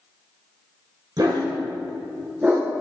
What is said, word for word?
(no speech)